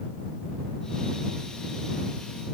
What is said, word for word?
(no speech)